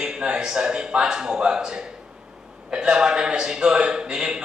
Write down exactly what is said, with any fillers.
દિલીપના હિસ્સાથી પાંચમો ભાગ છે, એટલા માટે મેં સીધો દિલીપ